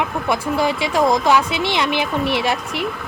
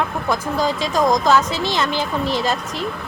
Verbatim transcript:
খুব পছন্দ হয়েছে, তো ও তো আসেনি, আমি এখন নিয়ে যাচ্ছি।